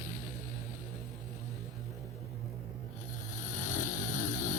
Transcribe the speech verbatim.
(no speech)